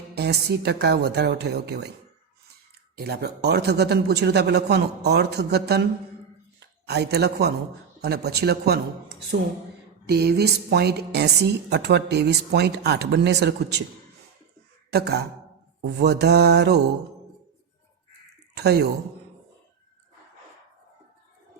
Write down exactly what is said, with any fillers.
એંસી ટકા વધારો થયો કહેવાય. એટલે આપણે અર્થઘટન પૂછેલું તો આપણે લખવાનું અર્થઘટન આ રીતે લખવાનું અને પછી લખવાનું શું ત્રેવીસ પોઈન્ટ એંસી અથવા ત્રેવીસ પોઈન્ટ આઠ બંને સરખું જ છે ટકા વધારો થયો